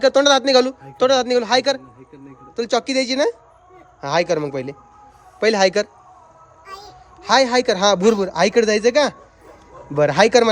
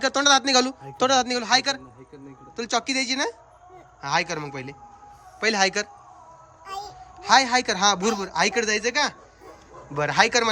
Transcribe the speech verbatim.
तोंडात हात नाही घालू, तोंडात हात नाही घालू. हाय कर. तुला चॉकी द्यायची ना, हाय कर. मग पहिले पहिले हाय कर. हाय हाय कर. हा भूर भूर. आईकडे जायचं का? बरं हाय कर.